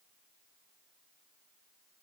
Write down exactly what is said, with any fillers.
(no speech)